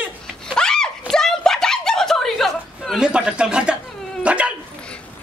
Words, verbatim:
आ जाम पटाक दे छोरी का नहीं पटक चल घर चल घर चल